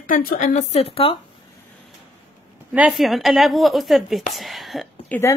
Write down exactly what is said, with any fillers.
يقنت أن الصدق نافع. ألعب وأثبت. إذا